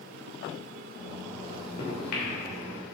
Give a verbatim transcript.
(no speech)